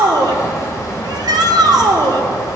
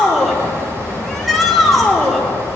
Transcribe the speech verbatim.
No!